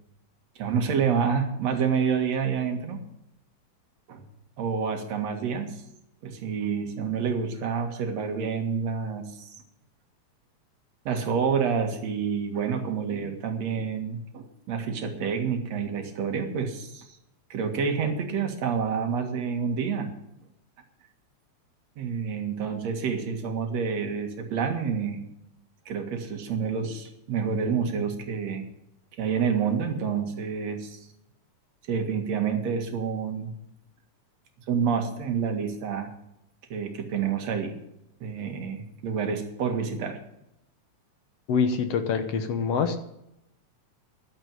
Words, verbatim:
que a uno se le va más de mediodía ahí adentro, o hasta más días, pues si, si a uno le gusta observar bien las, las obras y bueno, como leer también la ficha técnica y la historia, pues creo que hay gente que hasta va más de un día. Eh, entonces sí, sí somos de, de ese plan. Eh, creo que es uno de los mejores museos que, que hay en el mundo, entonces sí, definitivamente es un, es un must en la lista que, que tenemos ahí de lugares por visitar. Uy, sí, total, que es un must.